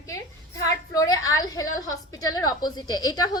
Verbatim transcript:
Third ফ্লোরে আল হেলাল হসপিটালের অপোজিটে। এটা